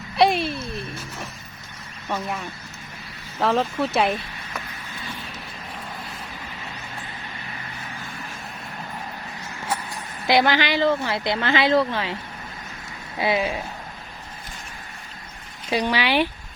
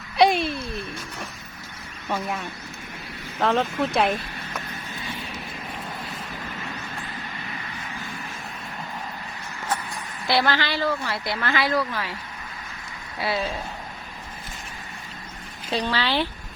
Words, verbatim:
เอ้ยมองยางรอรถคู่ใจเตะมาให้ลูกหน่อยเตะมาให้ลูกหน่อยเออถึงไหม